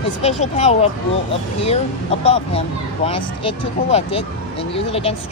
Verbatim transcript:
His special power-up will appear above him, blast it to collect it, and use it against